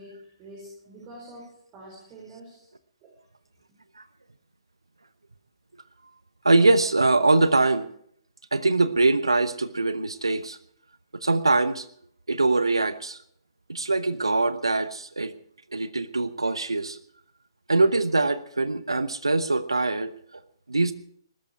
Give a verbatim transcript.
great risk because of past failures? Uh, yes, uh, all the time. I think the brain tries to prevent mistakes, but sometimes it overreacts. It's like a god that's a, a little too cautious. I notice that when I'm stressed or tired, these